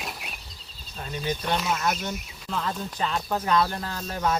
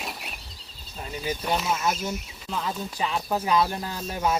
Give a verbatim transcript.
आणि मित्रांनो अजून अजून चार पाच गावले ना लय भारी